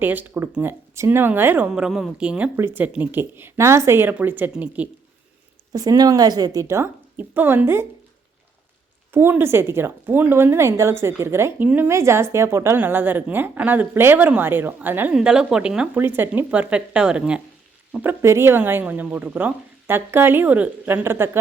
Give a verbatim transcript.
Taste கொடுக்குங்க. சின்ன வெங்காயம் ரொம்ப ரொம்ப முக்கியங்க புளிச்சட்னிக்கு, நான் செய்கிற புளிச்சட்னிக்கு. இப்போ சின்ன வெங்காயம் சேர்த்திட்டோம். இப்போ வந்து பூண்டு சேர்த்திக்கிறோம். பூண்டு வந்து நான் இந்தளவுக்கு சேர்த்திருக்கிறேன். இன்னுமே ஜாஸ்தியாக போட்டாலும் நல்லா தான் இருக்குங்க, ஆனால் அது ஃப்ளேவர் மாறிடும். அதனால் இந்தளவுக்கு போட்டிங்கன்னா புளிச்சட்னி பர்ஃபெக்டாக வருங்க. அப்புறம் பெரிய வெங்காயம் கொஞ்சம் போட்டிருக்குறோம். தக்காளி ஒரு ரெண்டரை தக்காளி